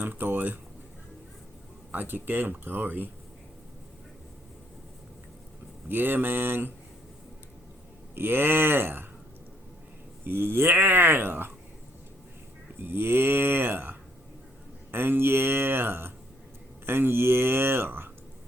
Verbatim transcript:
Em tôi I just gave him sorry. Yeah, man. Yeah. Yeah. Yeah. And yeah. And yeah.